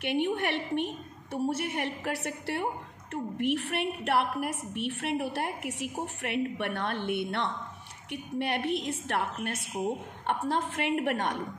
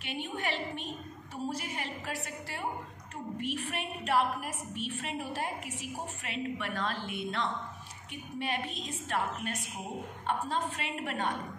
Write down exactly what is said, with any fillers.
Can you help me, तुम मुझे help कर सकते हो। To be friend darkness, be friend होता है किसी को फ्रेंड बना लेना, कि मैं भी इस डार्कनेस को अपना फ्रेंड बना लूँ।